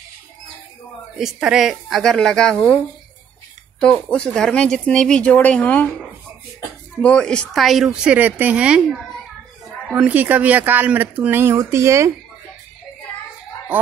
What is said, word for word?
इस तरह अगर लगा हो तो उस घर में जितने भी जोड़े हों वो स्थायी रूप से रहते हैं, उनकी कभी अकाल मृत्यु नहीं होती है।